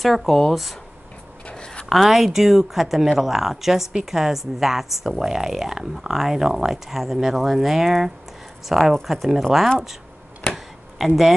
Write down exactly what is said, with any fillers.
circles, I do cut the middle out just because that's the way I am. I don't like to have the middle in there. So I will cut the middle out, and then